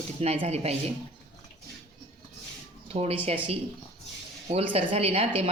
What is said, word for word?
नाही झाली पाहिजे. थोडीशी अशी ओलसर झाली ना ते